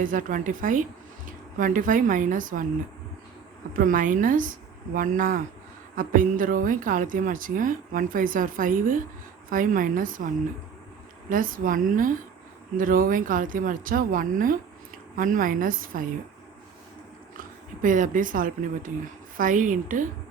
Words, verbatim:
is a twenty-five, twenty-five minus one அப்புறம் minus ஒன்னா அப்போ இந்த ரோவையும் காலத்தையும் மறைச்சிங்க one five sir five five minus ஒன்று ப்ளஸ் ஒன்று இந்த ரோவையும் காலத்தையும் மறைச்சா ஒன்று ஒன் மைனஸ் ஃபைவ் இப்போ இதை அப்படியே சால்வ் பண்ணி பார்த்தீங்க ஃபைவ் இன்ட்டு